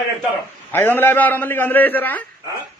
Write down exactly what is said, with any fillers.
ఐదు వందల యాభై ఆరు వందలు నీకు అందులో వేసారా?